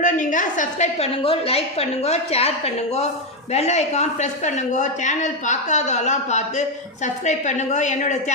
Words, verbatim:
நீங்கள் சப்ஸ்கிரைப் பண்ணுங்க, லைக் பண்ணுங்க, ஷேர் பண்ணுங்க, பெல் ஐக்கான் ப்ரெஸ் பண்ணுங்க. சேனல் பார்க்காதவெல்லாம் பார்த்து சப்ஸ்கிரைப் பண்ணுங்க. என்னோட